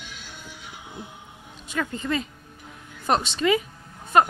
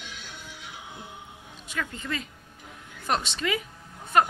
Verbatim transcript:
Scrappy, come here. Fox, come here. Fox.